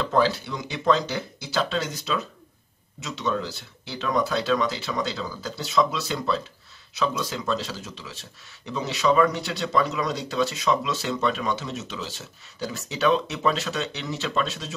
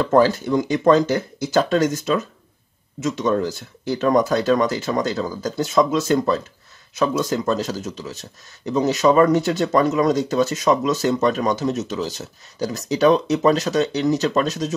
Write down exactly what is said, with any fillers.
Point এবং এই পয়েন্টে এই চারটা রেজিস্টর যুক্ত করা রয়েছে, এটার মাথা এটার মাথা এটার মাথা এটার মাথা, দ্যাট মিনস সবগুলো সেম পয়েন্ট, সবগুলো সেম পয়েন্টের সাথে যুক্ত রয়েছে এবং এই সবার নিচের যে পয়েন্টগুলো আমরা দেখতে পাচ্ছি সবগুলো সেম পয়েন্টের মাধ্যমে যুক্ত রয়েছে। দ্যাট মিনস এটাও এই পয়েন্টের সাথে এর নিচের পয়েন্টের সাথে